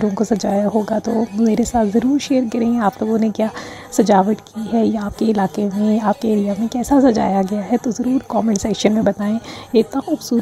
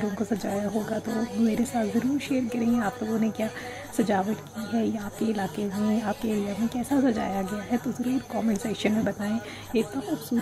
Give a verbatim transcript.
को सजाया होगा तो मेरे साथ ज़रूर शेयर करें। आप लोगों ने क्या सजावट की है या आपके इलाके में, आपके एरिया में कैसा सजाया गया है, तो ज़रूर कमेंट सेक्शन में बताएं। इतना खूबसूरत